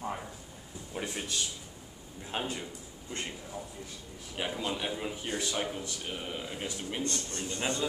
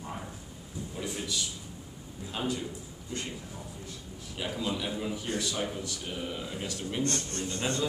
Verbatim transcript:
Alright. What if it's behind you, pushing? Yeah, come on, everyone here cycles uh, against the wind or in the Netherlands.